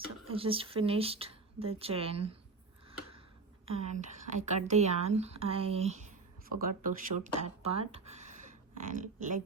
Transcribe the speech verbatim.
So I just finished the chain and I cut the yarn. I forgot to shoot that part, and like